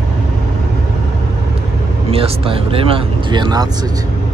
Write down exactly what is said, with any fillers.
Местное время двенадцать